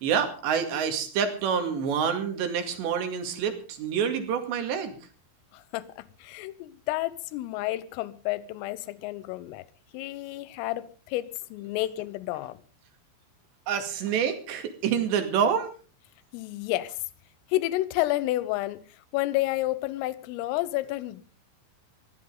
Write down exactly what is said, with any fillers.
Yeah, I, I stepped on one the next morning and slipped, nearly broke my leg. That's mild compared to my second roommate. He had a pet snake in the dorm. A snake in the dorm? Yes, he didn't tell anyone. One day I opened my closet and